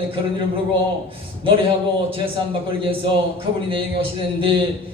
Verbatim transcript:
그런 이름을 부르고 노래하고 제사 안 받고 이렇게 해서 그분이 내 인생에 오시는데